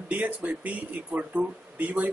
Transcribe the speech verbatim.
dx by p equal to dy